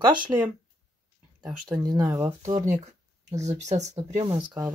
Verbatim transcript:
кашляем. Так что, не знаю, во вторник надо записаться на прием. Она сказала,